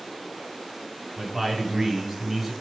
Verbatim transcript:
But by degrees, the music